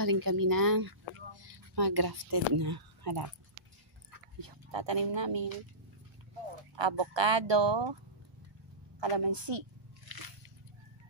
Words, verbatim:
Galing kami ng mga grafted na halap. Tatanim namin avocado, kalamansi,